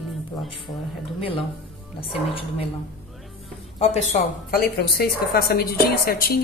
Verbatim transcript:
Limpo lá de fora, é do melão, da semente do melão. Ó, pessoal, falei pra vocês que eu faço a medidinha certinha.